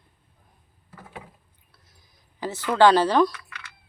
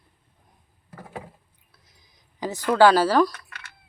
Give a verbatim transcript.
அது சூடானதும்